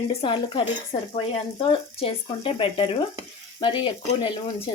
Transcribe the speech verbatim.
రెండు సార్లు కర్రీకి సరిపోయేంత చేసుకుంటే బెటరు, మరి ఎక్కువ నిల్వ ఉంచే